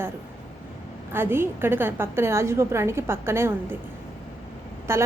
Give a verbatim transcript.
అది ఇక్కడ పక్కనే రాజగోపురానికి పక్కనే ఉంది. తల